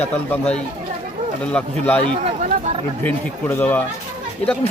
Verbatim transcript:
চাতাল বাঁধাই, একটা কিছু লাইট, ড্রেন ঠিক করে দেওয়া, এরকম